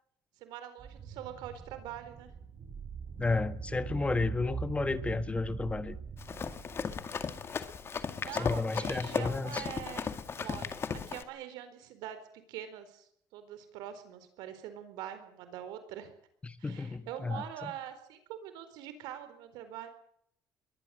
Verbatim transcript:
Você mora longe do seu local de trabalho, né? É, sempre morei, eu nunca morei perto de onde eu trabalhei. Você mora Não, mais perto, aqui é, pelo um, menos? é longe. Aqui é uma região de cidades pequenas, todas próximas, parecendo um bairro uma da outra. Eu Ah, moro tá. a cinco minutos de carro do meu trabalho.